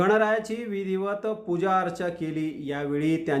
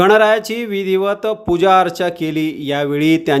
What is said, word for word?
गणरायाची विधिवत पूजा अर्चा केली। यावेळी